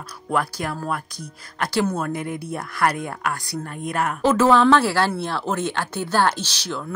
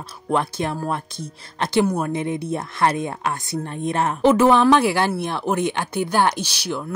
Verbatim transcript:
wake mwaki akimuonereria haria acinagira. Undu wa magegania uri ati thaa icio